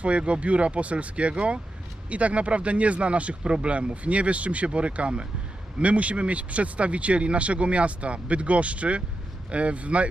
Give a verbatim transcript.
swojego biura poselskiego i tak naprawdę nie zna naszych problemów, nie wie, z czym się borykamy. My musimy mieć przedstawicieli naszego miasta, Bydgoszczy, w